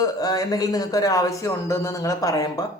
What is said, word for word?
എന്തെങ്കിലും നിങ്ങൾക്ക് ഒരു ആവശ്യം ഉണ്ടെന്ന് നിങ്ങൾ പറയുമ്പോൾ